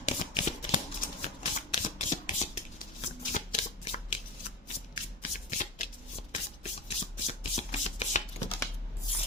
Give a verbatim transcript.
(no speech)